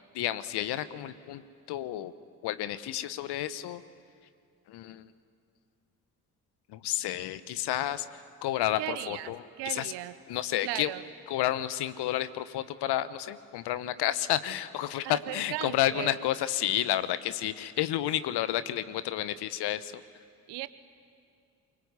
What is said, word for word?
Digamos, si hallara como el punto o el beneficio sobre eso, mm, no sé, quizás ¿Qué cobrara por foto, harías? ¿Qué quizás, harías? no sé, Claro, quiero cobrar unos cinco dólares por foto para, no sé, comprar una casa o comprar, hacer comprar algunas cambios. cosas. Sí, la verdad que sí. Es lo único, la verdad, que le encuentro beneficio a eso. Y